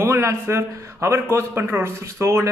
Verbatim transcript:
Mohanlal sir அவர் course பண்ணுற ஒரு ஷோவில்